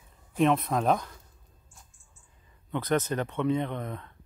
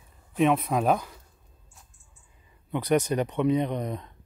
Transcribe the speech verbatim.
Et enfin là, donc ça c'est la première, euh,